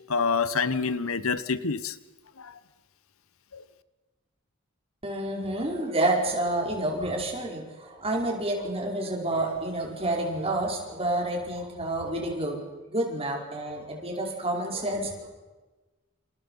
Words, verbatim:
uh, signing in major cities. Mm-hmm. That's uh, you know reassuring. I'm a bit nervous about you know getting lost, but I think uh, with a good good map and a bit of common sense,